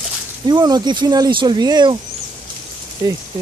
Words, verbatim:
Y bueno, aquí finalizo el video. Este,